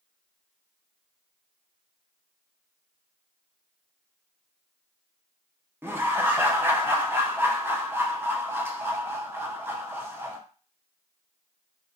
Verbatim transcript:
(no speech)